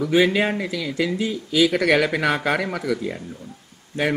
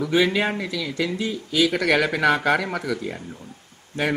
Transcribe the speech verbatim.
බුදු වෙන්න යන්නේ. ඉතින් එතෙන්දී ඒකට ගැළපෙන ආකාරයෙන් මතක තියාගන්න ඕනේ.